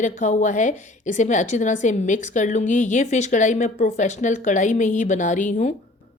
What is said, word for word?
रखा हुआ है, इसे मैं अच्छी तरह से मिक्स कर लूँगी। ये फ़िश कढ़ाई मैं प्रोफेशनल कढ़ाई में ही बना रही हूँ।